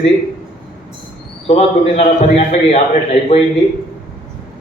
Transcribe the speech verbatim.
సుమారు తొమ్మిదిన్నర పది గంటలకి ఆపరేషన్ అయిపోయింది.